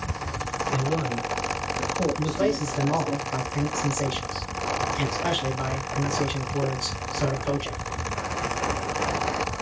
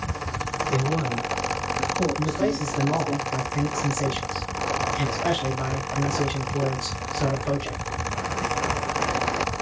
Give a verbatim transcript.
In one, quote, replaces them all by faint sensations, and especially by pronunciation of words sotto voce.